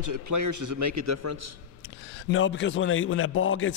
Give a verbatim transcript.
Players, does it make a difference? No, because when they when that ball gets